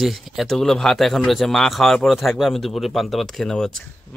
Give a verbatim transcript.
জি এতগুলো ভাত এখন রয়েছে, মা খাওয়ার পরে থাকবে, আমি দুপুরে পান্তা ভাত খেয়ে নেবো।